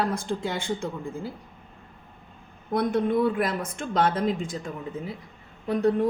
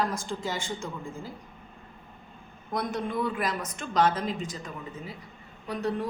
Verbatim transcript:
ಗ್ರಾಮಷ್ಟು cash ತೊಗೊಂಡಿದ್ದೀನಿ, ಒಂದು ನೂರು ಗ್ರಾಮಷ್ಟು ಬಾದಾಮಿ ಬೀಜ ತೊಗೊಂಡಿದ್ದೀನಿ, ಒಂದು ನೂರು